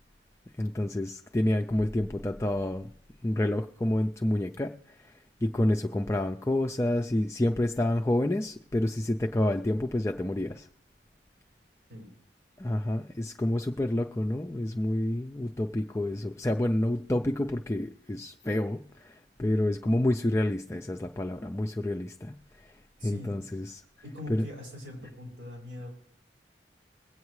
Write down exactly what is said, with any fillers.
Entonces tenía como el tiempo tatuado un reloj como en su muñeca y con eso compraban cosas y siempre estaban jóvenes, pero si se te acababa el tiempo pues ya te morías. Ajá, es como súper loco, ¿no? Es muy utópico eso. O sea, bueno, no utópico porque es feo, pero es como muy surrealista, esa es la palabra, muy surrealista. Sí. Entonces, Y como pero que hasta cierto punto da miedo